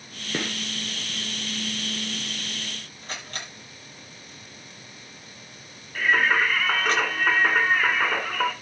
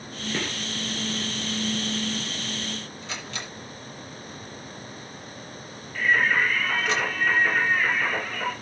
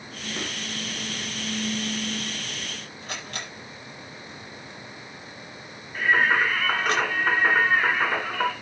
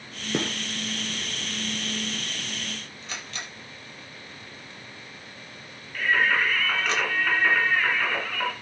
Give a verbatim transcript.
(no speech)